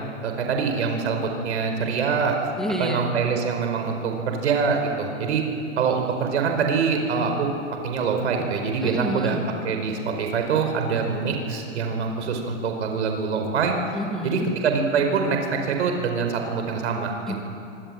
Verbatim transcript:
Eee, kayak tadi yang misal mood-nya ceria Iya atau emang iya. playlist yang memang untuk kerja gitu. Jadi kalau untuk kerja kan tadi, eee, aku pakainya lo-fi gitu ya, jadi biasa Mhm aku udah mhm. pakai di Spotify tuh ada mix yang memang khusus untuk lagu-lagu lo-fi, jadi Mhm. ketika di-play pun next-next-nya itu dengan satu mood yang sama, Oh. gitu.